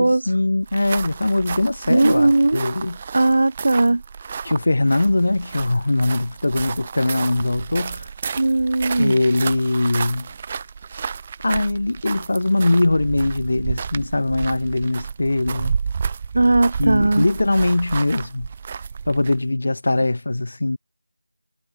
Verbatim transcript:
Sim, é, ele é famoso bem na série, eu acho. Uhum. Ah, tá. Tinha o Fernando, né? Que é o nome do protagonista que também é um do autor. Hum. Ele... Ah, ele, ele faz uma mirror image dele, assim, sabe? Uma imagem dele no espelho. Ah, tá. E, literalmente mesmo. Pra poder dividir as tarefas, assim.